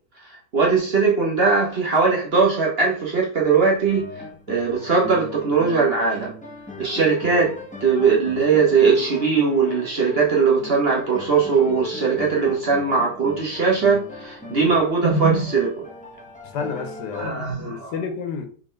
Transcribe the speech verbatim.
وادي السيليكون ده في حوالي حداشر ألف شركة دلوقتي بتصدر التكنولوجيا للعالم. الشركات اللي هي زي اتش بي والشركات اللي بتصنع البروسيسور والشركات اللي بتصنع كروت الشاشة دي موجودة في وادي السيليكون. استنى بس، السيليكون